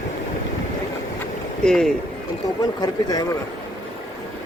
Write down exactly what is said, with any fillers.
ए तो पण खरपीच आहे बघा.